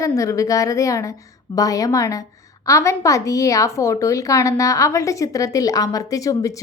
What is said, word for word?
നിർവികാരതയാണ്, ഭയമാണ്. അവൻ പതിയെ ആ ഫോട്ടോയിൽ കാണുന്ന അവളുടെ ചിത്രത്തിൽ അമർത്തി ചുംബിച്ചു.